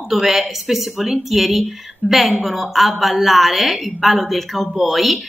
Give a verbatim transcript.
dove spesso e volentieri vengono a ballare il ballo del cowboy